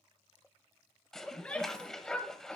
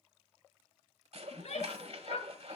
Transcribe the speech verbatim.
(no speech)